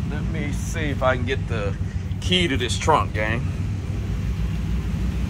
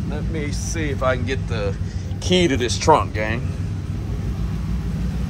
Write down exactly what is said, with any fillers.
Let me see if I can get the key to this trunk, gang.